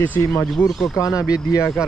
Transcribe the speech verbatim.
किसी मजबूर को खाना भी दिया कर।